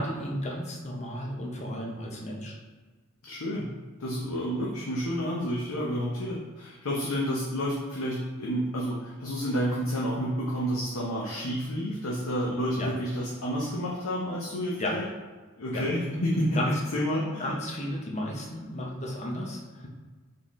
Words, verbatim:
ihn ganz normal und vor allem als Mensch. Schön. Das ist, äh, wirklich 'ne schöne Ansicht, ja, garantiert. Glaubst du denn, das läuft vielleicht in also, hast du's in deinem Konzern auch mitbekommen, dass es da mal schief lief, dass da Leute Ja. wirklich das anders gemacht haben als du jetzt Ja. vielleicht? Ja. Okay, Ganz erzähl mal. ganz viele, die meisten machen das anders.